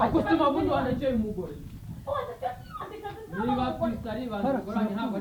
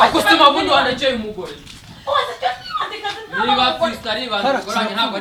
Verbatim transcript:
Akusema bundu anacho mugo. Oh, sasa mimi ndikazana. Ni wapi stari wangu?